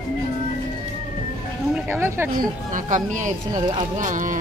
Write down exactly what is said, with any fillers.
உங்களுக்கு எவ்வளோ ஷர்ட்ஸ் கம்மியாயிருச்சுன்னு அது அதுதான்